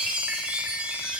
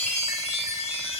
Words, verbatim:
(no speech)